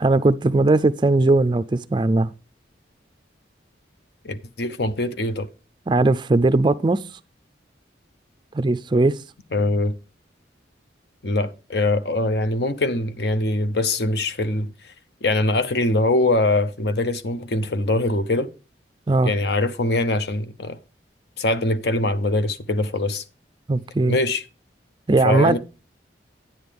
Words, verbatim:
انا كنت في مدرسة سان جون لو تسمع عنها. دي في منطقة ايه طب؟ عارف دير بطمس، طريق السويس. آه لا آه آه، يعني ممكن يعني بس مش في ال... يعني انا اخري اللي هو في المدارس ممكن في الظاهر وكده. اه. يعني عارفهم يعني عشان آه، ساعات بنتكلم عن المدارس وكده فبس. اوكي. ماشي. هي عامة فيعني